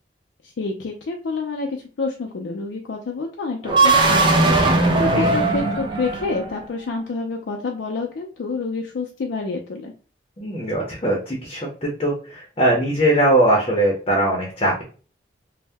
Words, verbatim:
সেই ক্ষেত্রে খোলামেলা কিছু প্রশ্ন করলে রোগী কথা বলতে অনেকটা স্বস্তি পান। চোখে চোখে চোখ রেখে তারপর শান্তভাবে কথা বলাও কিন্তু রোগীর স্বস্তি বাড়িয়ে তোলে। হুম, আচ্ছা চিকিৎসকদের তো আ নিজেরাও আসলে তারা অনেক চাপে।